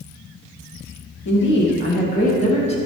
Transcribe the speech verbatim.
Indeed, I have great liberty.